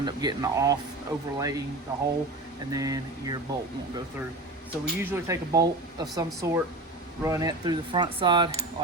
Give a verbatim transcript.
End up getting the off overlaying the hole, and then your bolt won't go through. So we usually take a bolt of some sort, run it through the front side